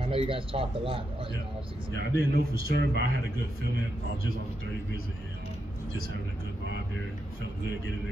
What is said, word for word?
I know you guys talked a lot. Yeah, yeah, I didn't know for sure, but I had a good feeling. I was just on the thirty visit and um, just having a good vibe there. Felt good getting there.